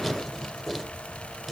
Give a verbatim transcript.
(no speech)